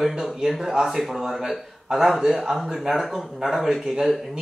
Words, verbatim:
வேண்டும் என்று ஆசைப்படுவார்கள். அதாவது அங்கு நடக்கும் நடவடிக்கைகள்